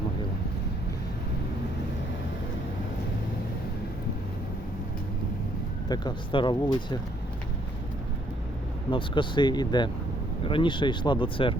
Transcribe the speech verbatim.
можливо. Така стара вулиця навскоси йде. Раніше йшла до церкви.